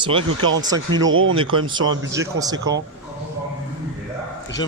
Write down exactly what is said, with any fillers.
C'est vrai que quarante-cinq mille euros, on est quand même sur un budget conséquent.